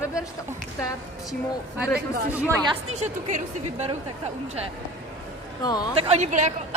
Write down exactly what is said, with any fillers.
Vybereš to okté přímo v bude to byla jasný, že tu Keiru si vyberou, tak ta umře. No. Tak oni byli jako...